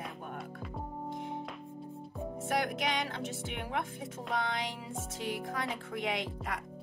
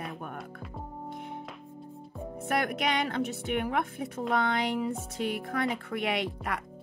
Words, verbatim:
their work. So again, I'm just doing rough little lines to kind of create that